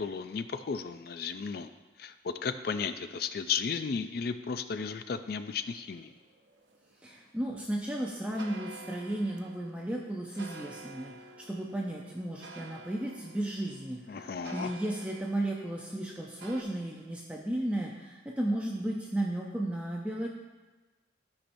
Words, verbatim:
было не похоже на земную. Вот как понять, это след жизни или просто результат необычной химии? Ну, сначала сравнивают строение новой молекулы с известными, чтобы понять, может ли она появиться без жизни. И Ага. если эта молекула слишком сложная или нестабильная, это может быть намеком на биологию.